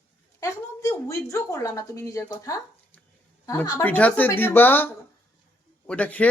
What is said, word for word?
এখন অবধি উইথড্র করলা না তুমি নিজের কথা। হ্যাঁ, আবার পিঠাতে দিবা ওটা খেয়ে